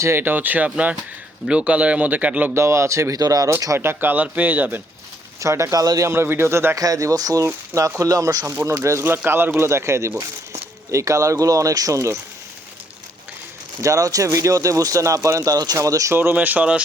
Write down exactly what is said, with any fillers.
এটা হচ্ছে আপনার ব্লু কালারের মধ্যে ক্যাটালগ দেওয়া আছে, ভিতরে আরও ছয়টা কালার পেয়ে যাবেন। ছয়টা কালারই আমরা ভিডিওতে দেখায় দিব, ফুল না খুললেও আমরা সম্পূর্ণ ড্রেসগুলো কালারগুলো দেখায় দিব। এই কালারগুলো অনেক সুন্দর। যারা হচ্ছে ভিডিওতে বুঝতে না পারেন তারা হচ্ছে আমাদের শোরুমে সরাসরি